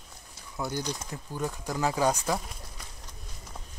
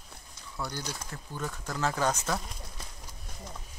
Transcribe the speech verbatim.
और ये देखते हैं पूरा खतरनाक रास्ता।